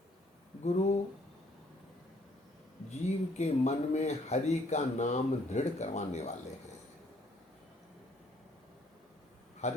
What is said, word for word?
गुरु जीव के मन में हरि का नाम दृढ़ करवाने वाले हैं।